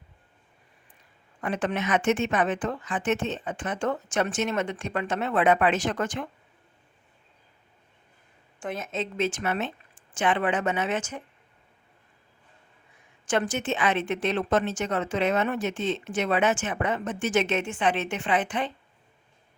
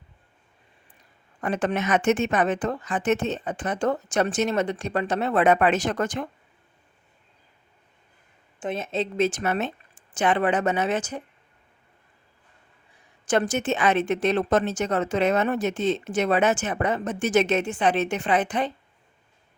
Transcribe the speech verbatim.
અને તમને હાથેથી ફાવે તો હાથેથી અથવા તો ચમચીની મદદથી પણ તમે વડા પાડી શકો છો। તો અહીંયા એક બેચમાં મેં ચાર વડા બનાવ્યા છે। ચમચીથી આ રીતે તેલ ઉપર નીચે કરતું રહેવાનું, જેથી જે વડા છે આપણા બધી જગ્યાએથી સારી રીતે ફ્રાય થાય।